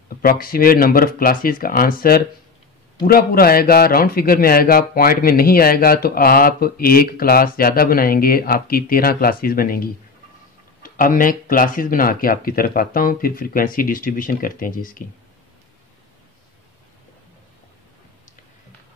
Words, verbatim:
Approximate number of classes का answer पूरा पूरा आएगा, राउंड फिगर में आएगा, पॉइंट में नहीं आएगा तो आप एक क्लास ज़्यादा बनाएंगे, आपकी तेरह क्लासेस बनेंगी। तो अब मैं क्लासेस बना के आपकी तरफ आता हूँ, फिर फ्रीक्वेंसी डिस्ट्रीब्यूशन करते हैं जी इसकी।